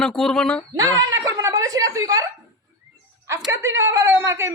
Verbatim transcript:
না করব না না রান্না করব না বলেছি না তুই কর আজকের দিনে আবার আমাকে